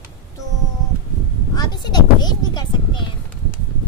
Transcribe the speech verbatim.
तो आप इसे डेकोरेट भी कर सकते हैं।